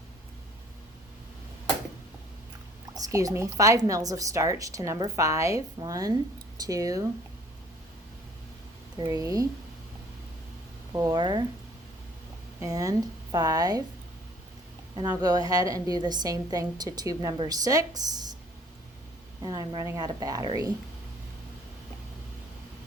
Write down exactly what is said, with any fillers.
excuse me, five mils of starch to number five. One, two, three, four, and five. And I'll go ahead and do the same thing to tube number six. And I'm running out of battery.